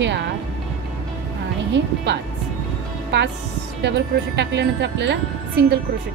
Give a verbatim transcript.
चार आणि हे पाच पाच डबल क्रोशेट टाकल्यानंतर आपल्याला सिंगल क्रोशेट